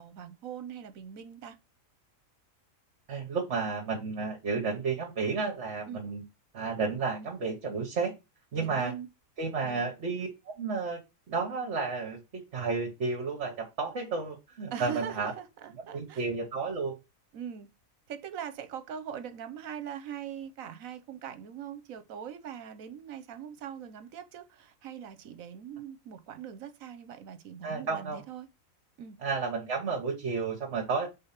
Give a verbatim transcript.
hoàng hôn hay là bình minh ta? À, lúc mà mình, à, dự định đi ngắm biển á là Ừm. mình, à, định là ngắm biển vào buổi sáng, nhưng mà Ừm. khi mà đi đến, ơ, đó á là cái trời chiều luôn rồi, chập tối luôn, và mình thả ngắm biển chiều và tối luôn. Ừm, thế tức là sẽ có cơ hội được ngắm hai là hai cả hai khung cảnh, đúng không? Chiều tối và đến ngày sáng hôm sau rồi ngắm tiếp chứ? Hay là chỉ đến một quãng đường rất xa như vậy và chỉ ngắm À, một không, lần thế không. thôi? Ừm. À, là mình ngắm vào buổi chiều xong rồi tối